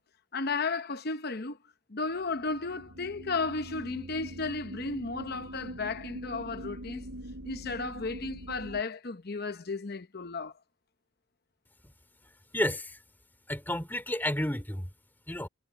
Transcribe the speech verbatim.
And I have a question for you. Do you don't you think uh, we should intentionally bring more laughter back into our routines instead of waiting for life to give us reasoning to laugh? Yes, I completely agree with you. You know,